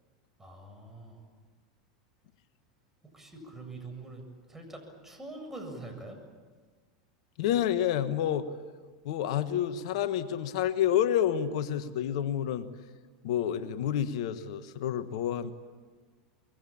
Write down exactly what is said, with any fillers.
아, 혹시 그럼 이 동물은 살짝 추운 곳에서 살까요? 예, 예, 뭐, 뭐 아주 사람이 좀 살기 어려운 곳에서도 이 동물은 뭐 이렇게 무리지어서 서로를 보호합니다.